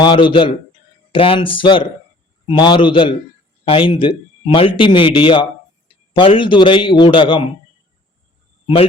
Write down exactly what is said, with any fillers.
மாறுதல், டிரான்ஸ்ஃபர் மாறுதல். ஐந்து. மல்டிமீடியா பல்துறை ஊடகம்.